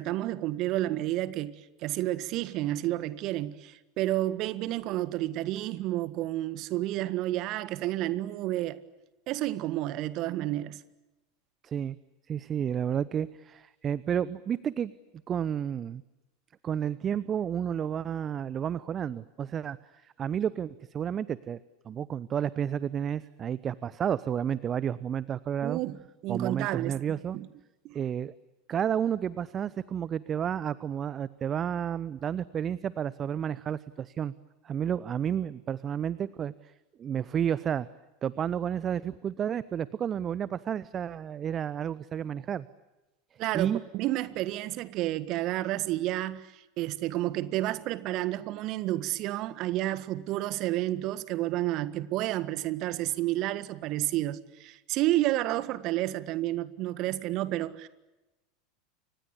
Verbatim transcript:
Tratamos de cumplirlo en la medida que, que así lo exigen, así lo requieren. Pero vienen con autoritarismo, con subidas, ¿no? Ya que están en la nube. Eso incomoda de todas maneras. Sí, sí, sí, la verdad que... Eh, pero viste que con, con el tiempo uno lo va, lo va mejorando. O sea, a mí lo que, que seguramente, te, vos con toda la experiencia que tenés ahí, que has pasado seguramente varios momentos acalorados uh, o momentos nerviosos, eh, cada uno que pasás es como que te va acomodar, te va dando experiencia para saber manejar la situación. A mí, lo, a mí personalmente me fui, o sea, topando con esas dificultades, pero después cuando me volví a pasar ya era algo que sabía manejar. Claro, y, por la misma experiencia que, que agarras y ya este, como que te vas preparando, es como una inducción a ya futuros eventos que vuelvan a, que puedan presentarse similares o parecidos. Sí, yo he agarrado fortaleza también, no, no crees que no, pero